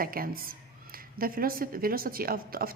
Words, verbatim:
seconds. The velocity velocity of of